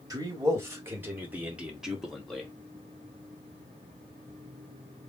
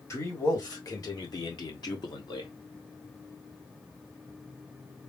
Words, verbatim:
Tree Wolf, continued the Indian jubilantly.